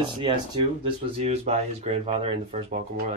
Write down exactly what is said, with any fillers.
He has two. This was used by his grandfather in the First Baltimore.